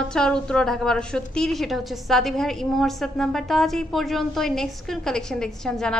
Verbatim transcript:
আচ্ছা উত্তর ঢাকা বারোশো তিরিশ, এটা হচ্ছে সাদি ভাইয়ের ইমো হোয়াটসঅ্যাপ নাম্বার। তো আজ এই পর্যন্ত। নেক্সট কোন কালেকশন দেখছেন জানাবেন।